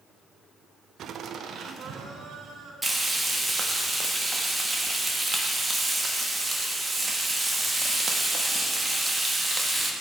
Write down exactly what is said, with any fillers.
(no speech)